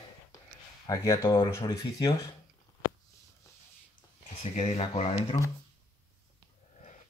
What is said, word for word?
aquí a todos los orificios, que se quede la cola dentro.